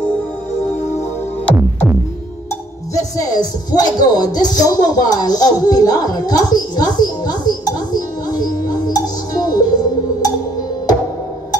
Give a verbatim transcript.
This is Fuego Disco Mobile of Pilar. Copy, copy, copy, copy, copy, copy.